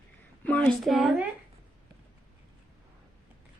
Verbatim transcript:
Máš ty?